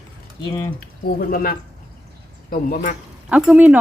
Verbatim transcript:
กินปูเพิ่นบ่มักต้มบ่มักเอาคือมี